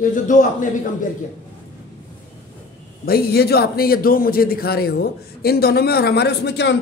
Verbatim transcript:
ये जो दो आपने अभी कंपेयर किया भाई, ये जो आपने ये दो मुझे दिखा रहे हो, इन दोनों में और हमारे उसमें क्या